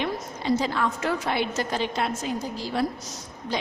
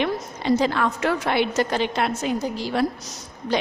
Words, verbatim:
and then after write the correct answer in the given